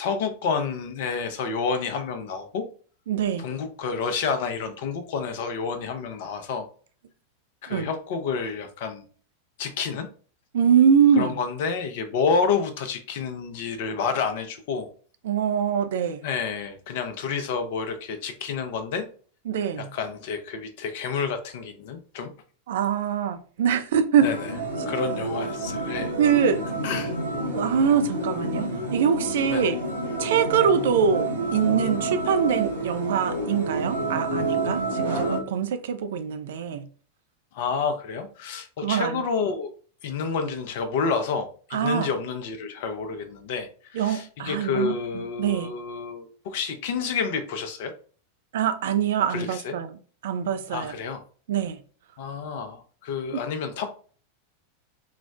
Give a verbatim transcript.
서구권에서 요원이 한 명 나오고 네. 동국 그 러시아나 이런 동구권에서 요원이 한 명 나와서 그 음. 협곡을 약간 지키는 음. 그런 건데 이게 뭐로부터 지키는지를 말을 안 해주고 어, 네. 네, 그냥 둘이서 뭐 이렇게 지키는 건데 네. 약간 이제 그 밑에 괴물 같은 게 있는 좀 아, 네네 그런 영화였어요. 네. 그, 아, 잠깐만요. 이게 혹시 네. 책으로도 있는 출판된 영화인가요? 아, 아닌가? 지금 제가 검색해보고 있는데. 아, 그래요? 어, 책으로 있는 건지는 제가 몰라서 있는지 아. 없는지를 잘 모르겠는데 영... 이게 아, 그... 네. 혹시 퀸스 갬빗 보셨어요? 아, 아니요. 안 블릭스? 봤어요. 안 봤어요. 아, 그래요? 네. 아, 그 아니면 탑